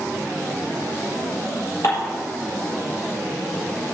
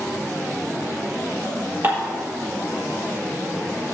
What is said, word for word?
(no speech)